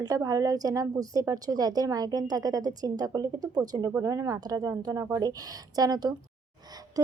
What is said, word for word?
ওটা ভালো লাগছে না, বুঝতে পারছো। যাদের মাইগ্রেন থাকে তাদের চিন্তা করলে কিন্তু প্রচণ্ড পরিমাণে মাথাটা যন্ত্রণা করে, জানো তো। তো